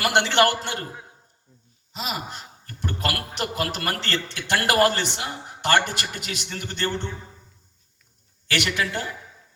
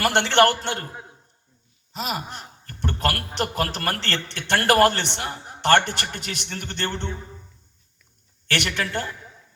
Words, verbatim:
మంది అందుకే తాగుతున్నారు. ఇప్పుడు కొంత కొంతమంది ఎత్తండ వాళ్ళు తెలుసా, తాటి చెట్టు చేసింది ఎందుకు దేవుడు? ఏ చెట్టు అంట?